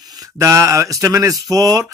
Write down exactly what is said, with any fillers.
The stamen is four.